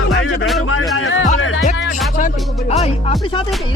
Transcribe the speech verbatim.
આપણી સાથે